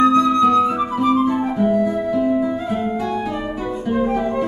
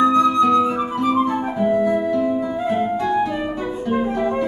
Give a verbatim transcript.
(no speech)